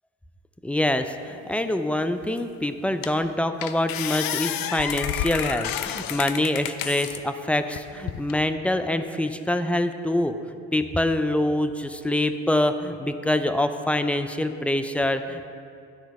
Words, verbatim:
Yes, and one thing people don't talk about much is financial health. Money stress affects mental and physical health too. People lose sleep uh, because of financial pressure.